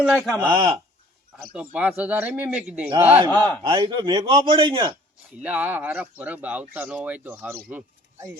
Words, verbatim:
નાખ્યા હા આ તો પાંચ હજાર એમ મેકી દે હા હા એ તો મેકવા પડે ને એટલે આ હારા પરબ આવતા ન હોય તો સારું હું